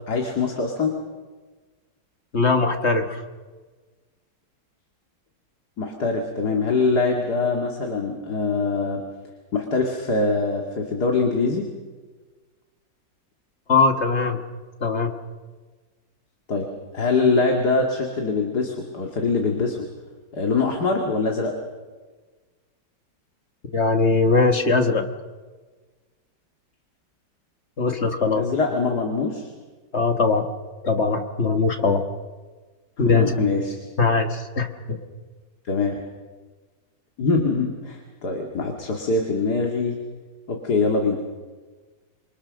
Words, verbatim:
عايش في مصر اصلا؟ لا، محترف. محترف، تمام. هل اللاعب ده مثلا آه، محترف آه، في في الدوري الانجليزي؟ اه، تمام. تمام. طيب، هل اللاعب ده التيشيرت اللي بيلبسه او الفريق اللي بيلبسه آه، لونه احمر ولا ازرق؟ يعني ماشي ازرق. وصلت خلاص. ازرق، عمر مرموش. اه، طبعا طبعا مرموش طبعا. لازم. ماشي. عايش. تمام. طيب، نحط شخصية في دماغي. اوكي، يلا بينا.